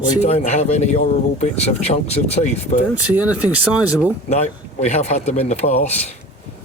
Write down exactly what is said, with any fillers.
We see, don't have any horrible bits of chunks of teeth. But don't see anything sizable. No, we have had them in the past.